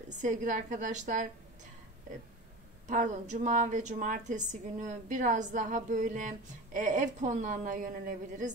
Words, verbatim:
sevgili arkadaşlar, pardon cuma ve cumartesi günü biraz daha böyle ev konularına yönelebiliriz.